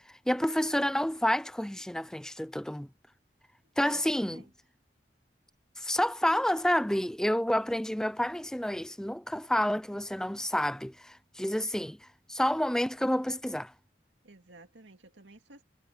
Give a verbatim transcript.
E a professora não vai te corrigir na frente de todo mundo. Então, assim, só fala, sabe? Eu aprendi, meu pai me ensinou isso. Nunca fala que você não sabe. Diz assim, só um momento que eu vou pesquisar. Exatamente, eu também sou assim.